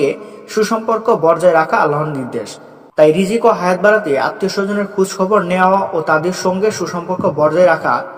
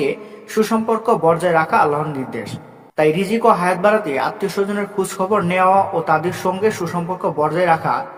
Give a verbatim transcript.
সুসম্পর্ক বজায় রাখা আল্লাহর নির্দেশ। তাই রিজিক ও হায়াত বাড়াতে আত্মীয় স্বজনের খোঁজ খবর নেওয়া ও তাদের সঙ্গে সুসম্পর্ক বজায় রাখা